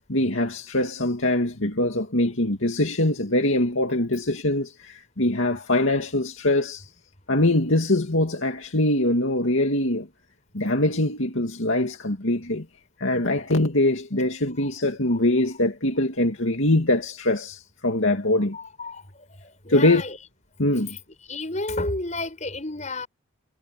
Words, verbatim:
We have stress sometimes because of making decisions, very important decisions. We have financial stress. I mean, this is what's actually, you know, really damaging people's lives completely. And I think there, there should be certain ways that people can relieve that stress from their body. Yeah, Today's, hmm, even like in uh,